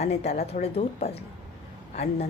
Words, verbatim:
आणि त्याला थोडे दूध पाजले आणि